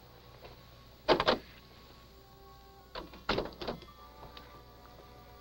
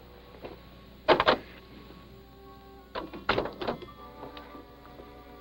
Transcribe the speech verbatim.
(no speech)